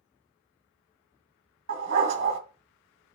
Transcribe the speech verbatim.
(no speech)